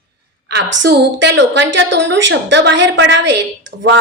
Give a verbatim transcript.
आपसूक त्या लोकांच्या तोंडून शब्द बाहेर पडावेत, वा